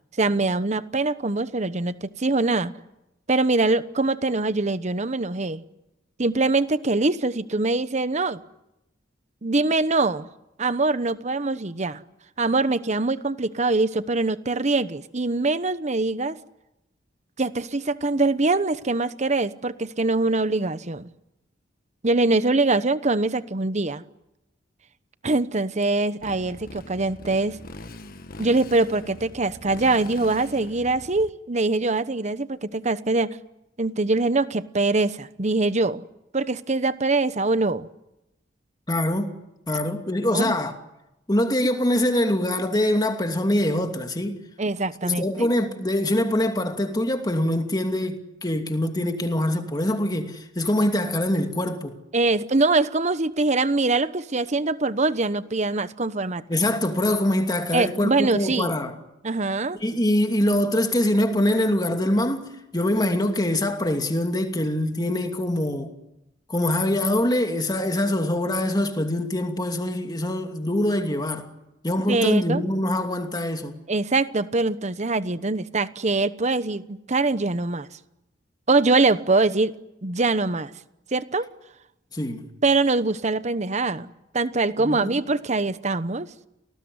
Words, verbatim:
O sea, me da una pena con vos, pero yo no te exijo nada. Pero mira lo- cómo te enojas. Yo le dije, yo no me enojé. Simplemente que listo, si tú me dices no, dime no, amor, no podemos y ya. Amor, me queda muy complicado y listo, pero no te riegues. Y menos me digas, ya te estoy sacando el viernes, ¿qué más querés? Porque es que no es una obligación. Yo le dije, no es obligación que hoy me saques un día. Entonces ahí él se quedó callado. Entonces yo le dije, pero ¿por qué te quedas callado? Y dijo, ¿vas a seguir así? Le dije yo, ¿vas a seguir así? ¿Por qué te quedas callado? Entonces yo le dije, no, qué pereza, dije yo, porque es que es da pereza o no. Claro, claro. O Oh, sea, uno tiene que ponerse en el lugar de una persona y de otra, ¿sí? Si usted exactamente. pone, de- si uno pone parte tuya, pues uno entiende que, que uno tiene que enojarse por eso, porque es como si te sacaran el cuerpo. Es, no, es como si te dijeran, mira lo que estoy haciendo por vos, ya no pidas más, conformate. Exacto, por eso como si te sacara el Es, cuerpo bueno, como sí. para... Ajá. Y, y, y lo otro es que si uno se pone en el lugar del man, yo me imagino que esa presión de que él tiene como, como esa vida doble, esa, esa zozobra, eso después de un tiempo, eso, eso es duro de llevar. Llega un punto donde Pero, uno no aguanta eso. exacto, pero entonces allí es donde está, que él puede decir, Karen, ya no más. O yo le puedo decir, ya no más, ¿cierto? Sí. Pero nos gusta la pendejada, tanto a él como a mí, porque ahí estamos.